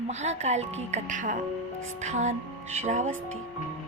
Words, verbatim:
महाकाल की कथा, स्थान श्रावस्ती।